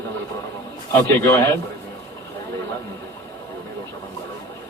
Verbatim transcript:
Okay, go ahead.